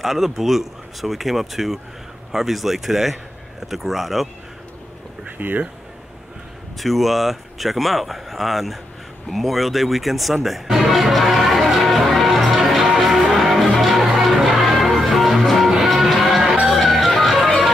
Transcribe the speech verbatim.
out of the blue. So we came up to Harvey's Lake today at the Grotto over here to uh, check them out on Memorial Day weekend Sunday.